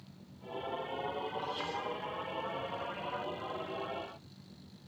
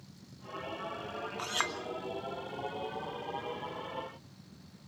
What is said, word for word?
(no speech)